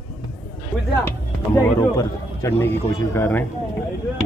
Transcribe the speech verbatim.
हम और ऊपर चढ़ने की कोशिश कर रहे हैं।